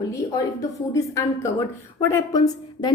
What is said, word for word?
और if the food is uncovered, what happens? Then